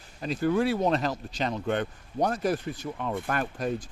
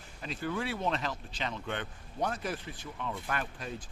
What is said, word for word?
And if you really want to help the channel grow, why not go through to our About page